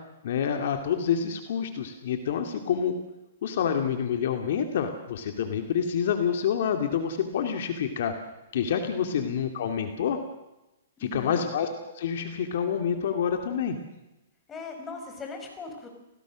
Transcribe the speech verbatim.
né, a todos esses custos. Então, assim como o salário mínimo ele aumenta, você também precisa ver o seu lado. Então, você pode justificar, porque já que você nunca aumentou, fica mais Uhum. fácil você justificar um aumento agora também. É, nossa, excelente ponto que